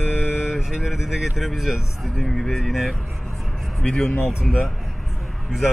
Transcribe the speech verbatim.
şeyleri dile getirebileceğiz. Dediğim gibi yine videonun altında güzel